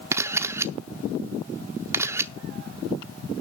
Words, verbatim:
(no speech)